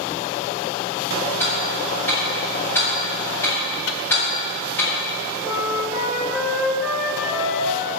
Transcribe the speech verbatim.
(no speech)